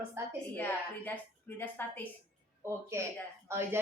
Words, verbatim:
Statis yeah, ya? Frida, Frida statis. Oke. Okay. Uh,